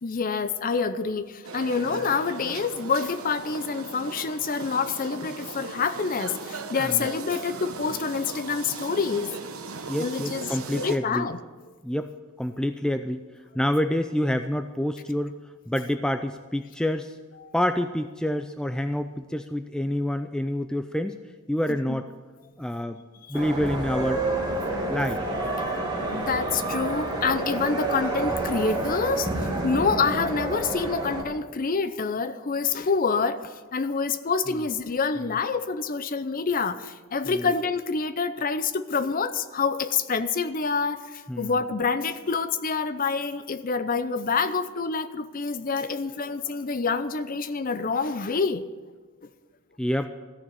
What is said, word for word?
Yes, I agree. And you know, nowadays, birthday parties and functions are not celebrated for happiness. They are celebrated to post on Instagram stories, and Yes, which yes, is completely very agree. bad. Yep, completely agree. Nowadays, you have not post your birthday parties pictures, party pictures, or hangout pictures with anyone, any with your friends. You are not uh, believable in our life. That's true. And even the content creators, no, I have never seen a content creator who is poor and who is posting his real life on social media. Every Yes. content creator tries to promote how expensive they are, what Hmm. branded clothes they are buying. If they are buying a bag of two lakh rupees, they are influencing the young generation in a wrong way. Yep.